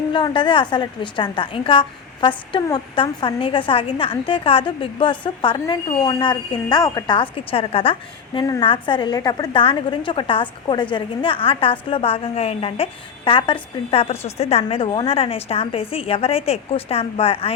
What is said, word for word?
లో ఉంటుంది అసలు ట్విస్ట్ అంతా. ఇంకా ఫస్ట్ మొత్తం ఫన్నీగా సాగింది. అంతేకాదు బిగ్ బాస్ పర్మనెంట్ ఓనర్ కింద ఒక టాస్క్ ఇచ్చారు కదా నిన్న నాకు సార్ వెళ్ళేటప్పుడు, దాని గురించి ఒక టాస్క్ కూడా జరిగింది. ఆ టాస్క్లో భాగంగా ఏంటంటే పేపర్స్ ప్రింట్ పేపర్స్ వస్తే దాని మీద ఓనర్ అనే స్టాంప్ వేసి ఎవరైతే ఎక్కువ స్టాంప్